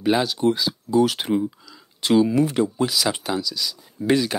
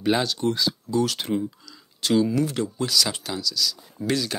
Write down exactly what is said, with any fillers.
blood goes goes through to remove the waste substances. Basically,